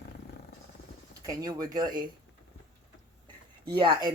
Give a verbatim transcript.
Can you wiggle it? Yeah, and